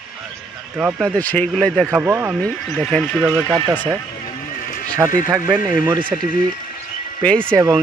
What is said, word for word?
তো আপনাদের সেইগুলাই দেখাবো আমি, দেখেন কিভাবে কাটতেছে। সাথেই থাকবেন এই মরিচা টিভি পেজ এবং